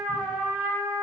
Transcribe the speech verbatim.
(no speech)